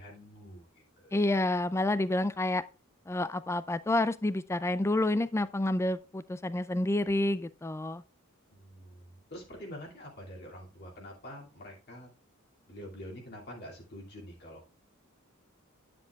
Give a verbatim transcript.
Aduh, gitu. Iya, malah dibilang kayak, eee, apa-apa tuh harus dibicarain dulu, ini kenapa ngambil putusannya sendiri, gitu. Mmm, terus pertimbangannya apa dari orang tua? Kenapa mereka beliau-beliau ini kenapa nggak setuju nih kalau